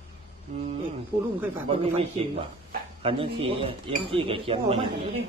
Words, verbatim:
ผู้ลุงเคยฝากคนฝันเขียนขันยังสี่เอฟซีกับเขียนมา